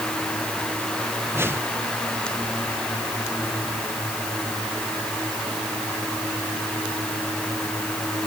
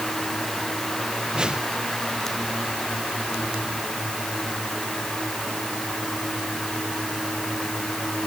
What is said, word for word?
(no speech)